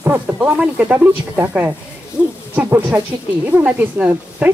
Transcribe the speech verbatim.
Просто была маленькая табличка такая, ну, чуть больше а четыре, и было написано